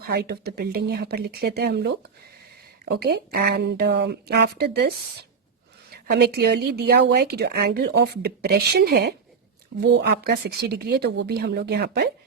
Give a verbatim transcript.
Height of the building यहाँ पर लिख लेते हैं हम लोग. ओके, एंड आफ्टर दिस हमें क्लियरली दिया हुआ है कि जो एंगल ऑफ डिप्रेशन है वो आपका सिक्सटी डिग्री है, तो वो भी हम लोग यहाँ पर